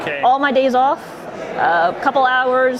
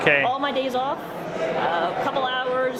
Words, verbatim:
Okay. All my days off, a uh, couple hours